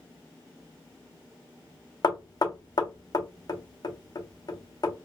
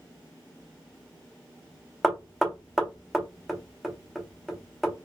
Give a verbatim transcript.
(no speech)